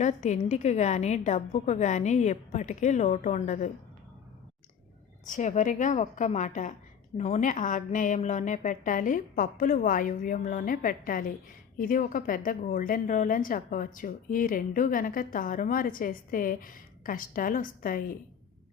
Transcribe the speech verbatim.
ఇంట్లో తిండికి కానీ డబ్బుకు కానీ ఎప్పటికీ లోటు ఉండదు. చివరిగా ఒక్క మాట, నూనె ఆగ్నేయంలోనే పెట్టాలి, పప్పులు వాయువ్యంలోనే పెట్టాలి. ఇది ఒక పెద్ద గోల్డెన్ రూల్ అని చెప్పవచ్చు. ఈ రెండు గనక తారుమారు చేస్తే కష్టాలు వస్తాయి.